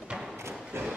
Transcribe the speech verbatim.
(no speech)